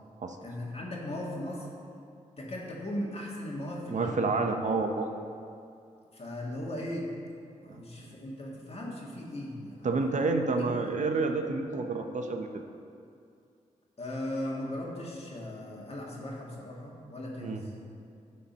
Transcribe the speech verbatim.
حصل. يعني عندك مواقف في مصر تكاد تكون من احسن المواقف في موقف في العالم. العالم، اه والله. فاللي هو ايه، مش ف... انت ما تفهمش فيه ايه طب يعني. انت ايه انت ما... ايه الرياضات اللي انت ما جربتهاش قبل كده؟ أه ما جربتش آه، العب سباحه بصراحه ولا امم. تنس.